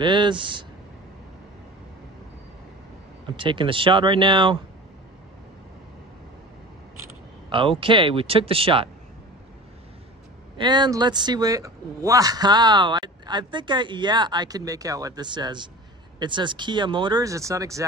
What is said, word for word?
It is. I'm taking the shot right now. Okay, we took the shot. And let's see what, wow. I, I think I, yeah, I can make out what this says. It says Kia Motors. It's not exactly